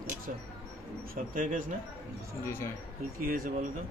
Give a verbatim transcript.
আচ্ছা সপ্তাহে কাজ না? হলকি হয়েছে বলো তো?